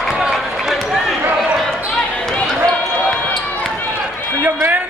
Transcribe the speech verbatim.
So, young man.